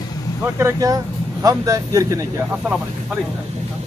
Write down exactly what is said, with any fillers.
فكرك خمدة يركنك. السلام عليكم.